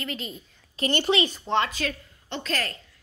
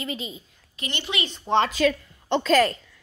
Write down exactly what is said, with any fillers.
D V D. Can you please watch it? Okay.